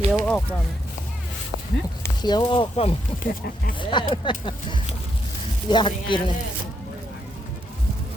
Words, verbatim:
เคี้ยวออกก่อนเคี้ยวออกก่อนอยากกิน